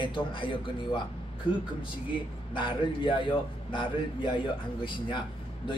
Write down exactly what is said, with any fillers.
애통하였거니와 그 금식이 나를 위하여 나를 위하여 한 것이냐